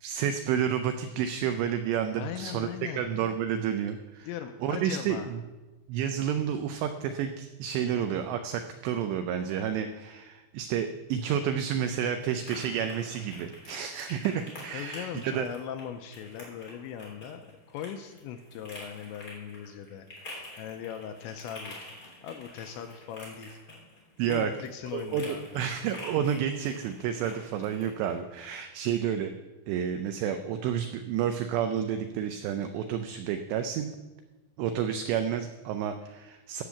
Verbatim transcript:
Ses böyle robotikleşiyor böyle bir anda. Aynen Sonra aynen. tekrar normale dönüyor. Diyorum Orada işte acaba yazılımda ufak tefek şeyler oluyor. Aksaklıklar oluyor bence. Hani işte iki otobüsün mesela peş peşe gelmesi gibi. tabii canım Ya da ayarlanmamış şeyler böyle bir anda coincidence diyorlar hani böyle İngilizce'de. Hani diyorlar tesadüf. Abi bu tesadüf falan değil. ya Matrix'in o- oyunu onu, ya. onu geçeceksin. Tesadüf falan yok abi. Şey de öyle. E, mesela otobüs Murphy kanunu dedikleri işte hani otobüsü beklersin. Otobüs gelmez ama